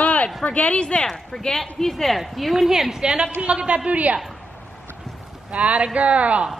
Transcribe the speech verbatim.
Good. Forget he's there. Forget he's there. You and him. Stand up tall. Get that booty up. That a girl.